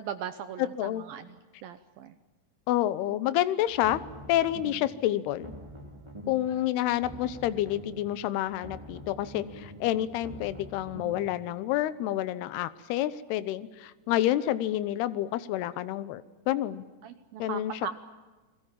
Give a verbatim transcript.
Nababasa ko lang sa Totoo. mga ano, platform. Oo, maganda siya, pero hindi siya stable. Kung hinahanap mo stability, di mo siya mahahanap dito kasi anytime puwede kang mawalan ng work, mawalan ng access, puwedeng ngayon sabihin nila bukas wala ka ng work, gano'n. Ay, Gano'n siya. nakakatakot.